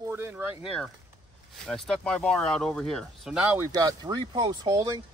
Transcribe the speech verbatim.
board in right here. And I stuck my bar out over here. So now we've got three posts holding.